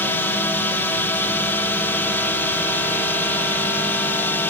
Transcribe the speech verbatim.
(no speech)